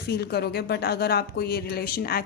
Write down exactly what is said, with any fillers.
Feel करोगे। But अगर आपको ये रिलेशन